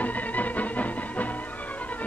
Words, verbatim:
(no speech)